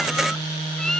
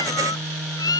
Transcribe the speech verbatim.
(no speech)